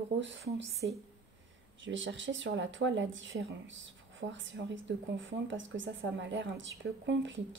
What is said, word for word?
rose foncé. Je vais chercher sur la toile la différence pour voir si on risque de confondre parce que ça, ça m'a l'air un petit peu compliqué.